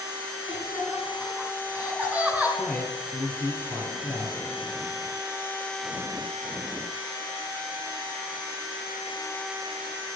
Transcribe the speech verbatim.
Quiet repeat part loud.